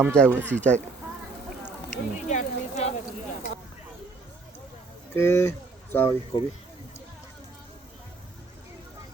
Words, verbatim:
မကြိုက်ဘူးအစီကြိုက်ကဲစားပြီကိုပြီ